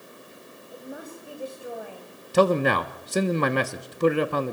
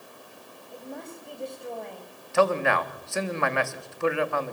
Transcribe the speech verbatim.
It must be destroyed. Tell them now. Send them my message to put it up on the